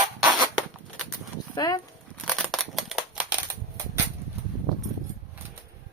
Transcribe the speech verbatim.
Все.